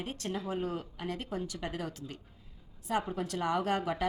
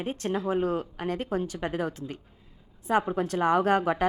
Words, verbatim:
అనేది చిన్న హోల్ అనేది కొంచెం పెద్దదవుతుంది. సో అప్పుడు కొంచెం లావుగా గొట్టాలు